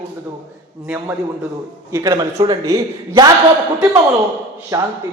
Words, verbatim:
ఉండదు, నెమ్మది ఉండదు. ఇక్కడ మరి చూడండి, యాకోబు కుటుంబంలో శాంతి